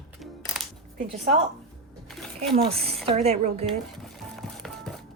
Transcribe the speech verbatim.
Pinch of salt. Okay, I'm gonna stir that real good.